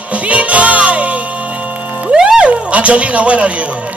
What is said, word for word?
B five! Woo! Angelina, where are you?